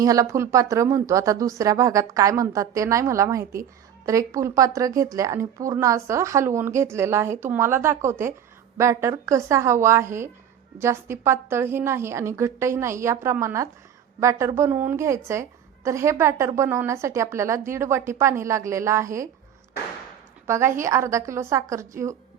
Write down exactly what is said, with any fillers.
ह्याला फुलपात्र म्हणतो. आता दुसऱ्या भागात काय म्हणतात ते नाही मला माहिती. तर एक फुलपात्र घेतले आणि पूर्ण असं हलवून घेतलेलं आहे. तुम्हाला दाखवते बॅटर कसा हवा आहे. जास्ती पातळही नाही आणि घट्टही नाही, या प्रमाणात बॅटर बनवून घ्यायचं आहे. तर हे बॅटर बनवण्यासाठी आपल्याला दीड वाटी पाणी लागलेलं आहे. बघा, ही अर्धा किलो साखर जी